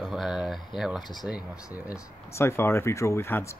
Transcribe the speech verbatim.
So uh, yeah, we'll have to see. We'll have to see what it is. So far, every draw we've had's